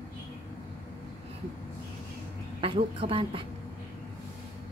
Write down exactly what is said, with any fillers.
ไปลูกเข้าบ้านไป